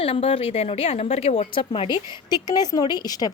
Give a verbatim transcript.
Number ಇದೆ ನೋಡಿ, ಆ ನಂಬರ್ಗೆ ವಾಟ್ಸಪ್ ಮಾಡಿ. ಥಿಕ್ನೆಸ್ ನೋಡಿ ಇಷ್ಟೇ